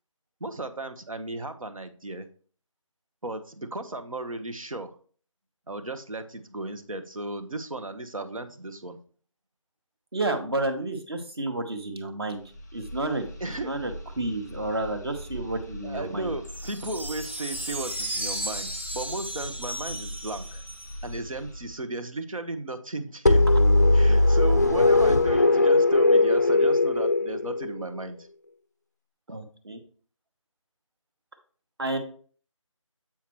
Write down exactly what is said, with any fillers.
Most of the times I may have an idea, but because I'm not really sure, I will just let it go instead. So this one, at least I've learned this one. Yeah, but at least just say what is in your mind. It's not a it's not a quiz, or rather, just say what is in I your mind. know people always say say what is in your mind, but most times my mind is blank and it's empty, so there's literally nothing there. So whenever I tell you to just tell me the answer, just know that there's nothing in my mind. Okay. I